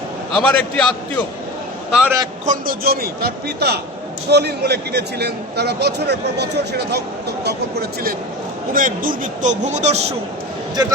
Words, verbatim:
আমার একটি আত্মীয় তার এক খণ্ড জমি তার পিতা দলিল মূলে কিনেছিলেন, তারা বছরের পর বছর সেটা দখল করেছিলেন। কোনো এক দুর্বৃত্ত ভূমিদস্যু যেটা